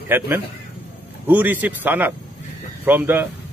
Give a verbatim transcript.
headman who received sanat from the